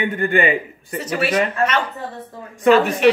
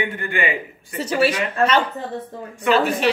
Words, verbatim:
End of the day. Situation. I'll tell the story. So